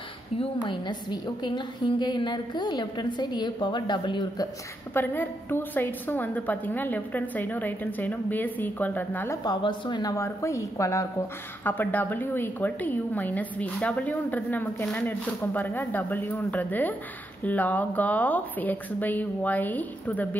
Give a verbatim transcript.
u minus v. ஓகேங்களா, இங்கே என்ன இருக்குது, left hand side a power w இருக்குது. இப்போ பாருங்கள், டூ சைட்ஸும் வந்து பார்த்தீங்கன்னா லெஃப்ட் ஹேண்ட் சைடும் ரைட் ஹேண்ட் சைடும் பேஸ் ஈக்குவல்றதுனால பவர்ஸும் என்னவாக இருக்கும், ஈக்குவலாக இருக்கும். அப்போ w equal to u minus v. wன்றது நமக்கு என்னென்னு எடுத்துருக்கோம் பாருங்கள், wன்றது log of x by y to the base